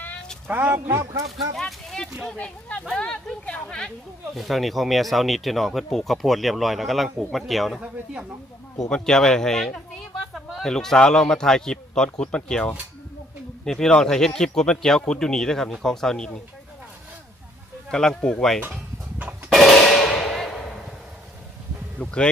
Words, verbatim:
ครับครับครับครับทางนี้ของแม่สาวนิดที่น้องเพิ่นปลูกข้าวโพดเรียบร้อยแล้วกำลังปลูกมันแก้วเนาะปลูกมันแก้วไปให้ให้ลูกสาวเรามาถ่ายคลิปตอนขุดมันแก้วนี่พี่น้องถ้าเห็นคลิปขุดมันแก้วขุดอยู่นี่ด้วยครับนี่ของสาวนิดนี่กำลังปลูกไว้ลูกเคย